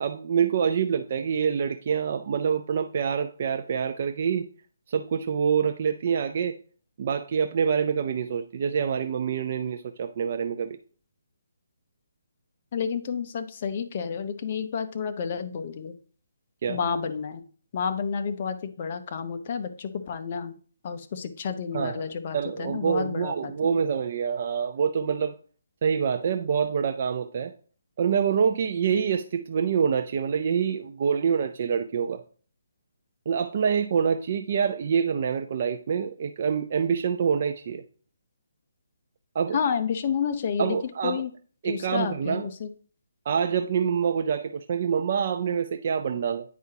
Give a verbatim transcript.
अब मेरे को अजीब लगता है कि ये लड़कियां मतलब अपना प्यार प्यार प्यार करके ही सब कुछ वो रख लेती हैं आगे। बाकी अपने बारे में कभी नहीं सोचती, जैसे हमारी मम्मी ने नहीं सोचा अपने बारे में कभी। लेकिन तुम सब सही कह रहे हो, लेकिन एक बात थोड़ा गलत बोल दी हो। क्या? माँ बनना है। माँ बनना भी बहुत एक बड़ा काम होता है, बच्चों को पालना और उसको शिक्षा देने हाँ वाला जो बात चल होता है वो ना, बहुत वो बड़ा बात वो है। मैं समझ गया। हाँ वो तो मतलब सही बात है, बहुत बड़ा काम होता है। पर मैं बोल रहा हूँ कि यही अस्तित्व नहीं होना चाहिए, मतलब यही गोल नहीं होना चाहिए लड़कियों का। मतलब अपना एक होना चाहिए कि यार ये करना है मेरे को लाइफ में, एक एम्बिशन तो होना ही चाहिए। अब हाँ, एम्बिशन होना चाहिए, अब लेकिन कोई आप एक दूसरा काम आ करना, गया उसे। आज अपनी मम्मा को जाके पूछना कि मम्मा आपने वैसे क्या बनना था,